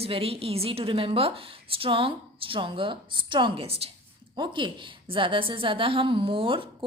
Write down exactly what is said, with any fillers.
is very easy to remember. Strong, stronger, strongest. Okay, ज़्यादा से ज़्यादा हम more